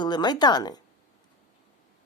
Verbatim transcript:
майдани.